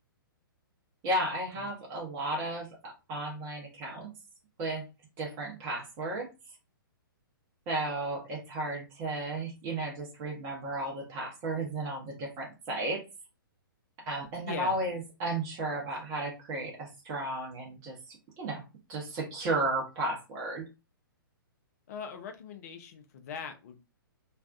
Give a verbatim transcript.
Yeah, I have a lot of uh, online accounts with different passwords. So it's hard to, you know, just remember all the passwords and all the different sites. Um, and I'm Yeah. always unsure about how to create a strong and just, you know, just secure password. Uh, a recommendation for that would